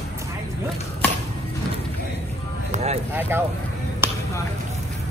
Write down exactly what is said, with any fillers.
hai câu.